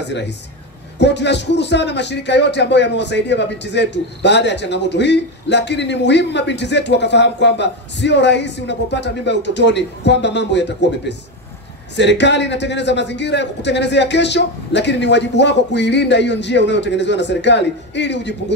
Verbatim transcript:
rahisi. Kwa tunashukuru sana mashirika yote ambayo yamewasaidia mabinti zetu baada ya changamoto hii, lakini ni muhimu mabinti zetu wakafahamu kwamba sio rahisi unapopata mimba ya utotoni kwamba mambo yatakuwa mepesi. Serikali inatengeneza mazingira ya kukutengenezea kesho, lakini ni wajibu wako kuilinda hiyo njia unayotengenezewa na serikali ili ujipunguze